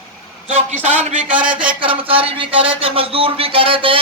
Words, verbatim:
जो किसान भी कह रहे थे, कर्मचारी भी कह रहे थे, मजदूर भी कह रहे थे